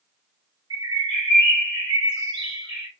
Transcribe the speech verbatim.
(no speech)